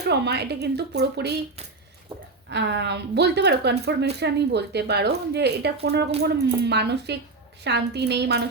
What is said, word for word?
trauma, এটা কিন্তু পুরোপুরি বলতে পারো কনফার্মেশনই বলতে পারো যে এটা কোনো রকম কোনো মানসিক শান্তি নেই, মানসিক